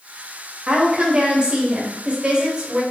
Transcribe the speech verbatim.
I will come down and see him. His visits were